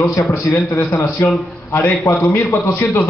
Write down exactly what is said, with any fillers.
Sea presidente de esta nación, haré cuatro mil cuatrocientos